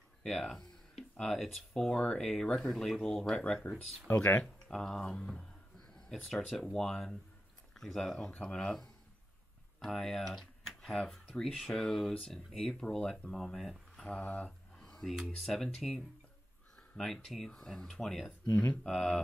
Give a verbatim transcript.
Yeah. Uh, it's for a record label, Rhett Records. Okay. Um, it starts at one, because I have that one coming up. I uh, have three shows in April at the moment. Uh, the seventeenth, nineteenth, and twentieth. Mm-hmm. Uh,